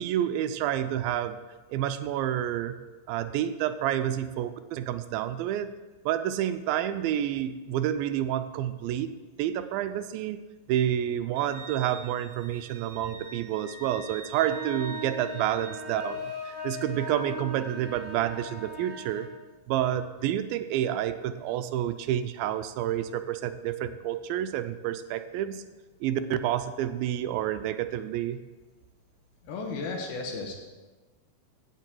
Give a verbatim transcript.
E U is trying to have a much more uh, data privacy focus when it comes down to it. But at the same time, they wouldn't really want complete data privacy. They want to have more information among the people as well. So it's hard to get that balance down. This could become a competitive advantage in the future. But do you think A I could also change how stories represent different cultures and perspectives, either positively or negatively? Oh yes, yes, yes.